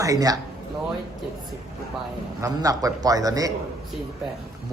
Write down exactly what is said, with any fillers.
ไอเนี่ยร้อยเจ็ดสิบไปน้ำหนักปล่อยๆตอนนี้สี่สิบแปด